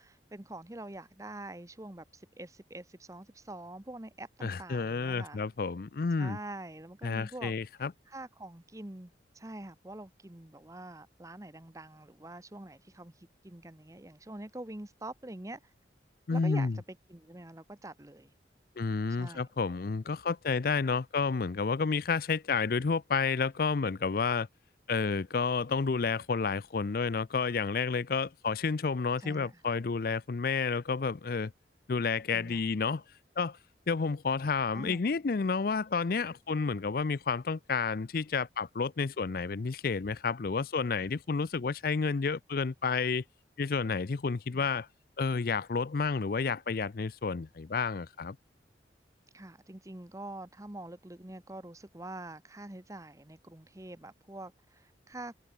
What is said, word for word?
เป็นของที่เราอยากได้ช่วงแบบสิบเอ็ด สิบเอ็ด สิบสอง สิบสอง พวกในแอปตอะ่าฮะ ง ๆ อย่างเงี้ยค่ะ ครับผม อืม ใช่ แล้วมันโอก็จะมีพเควกครับ ค่าของกิน ใช่ค่ะ เพราะว่าเรากินแบบว่าร้านไหนดัง ๆ หรือว่าช่วงไหนที่เขาฮิตกินกัน อย่างเงี้ย อย่างช่วงนี้ก็ Wingstop อะไรอย่างเงี้ย อืเราก็อยากจะม ไปกิน ใช่ไหมคะ เราก็จัดเลย อืม ใช่ ครับผม อืม ก็เข้าใจได้เนาะ ก็เหมือนกับว่า ก็มีค่าใช้จ่ายโดยทั่วไป แล้วก็เหมือนกับว่า เอ่อ ก็ต้องดูแลคนหลายคนด้วยเนาะ ก็อย่างแรกเลยก็ขอชื่นชมเนาะ ใชที่่แบบคอยดูแลคุณแม่ แล้วก็แบบ เอ่อ ดูแลแกดขอบคุณค่ะ ีเนาะ ก็เดี๋ยวผมขอถามออีกา นิดหนึ่งเนาะว่า ตอนเนี้ยคุณเหมือนกับว่า มีความต้องการที่จะปรับลดในส่วนไหนเป็นพิเศษไหมครับ? หรือว่าส่วนไหนที่คุณรู้สึกว่า ใช้เงินเยอะเกินไป มีส่วนไหนที่คุณคิดว่า เออ อยากลดมั่ง หรือว่าอยากประหยัดในส่วนไหนบ้างอะครับ? ค่ะ จริง ๆ ก็ถ้ามองลึก ๆ เนี่ย ก็รู้สึกว่า ค่าใช้จ่ายในกรุงเทพอะ พวกค่า